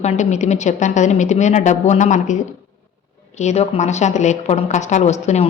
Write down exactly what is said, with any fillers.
ఎందుకంటే మితిమీర చెప్పాను కదండి, మితిమీరిన డబ్బు ఉన్నా మనకి ఏదో ఒక మనశ్శాంతి లేకపోవడం, కష్టాలు వస్తూనే